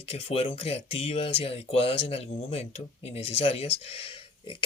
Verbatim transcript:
que fueron creativas y adecuadas en algún momento y necesarias,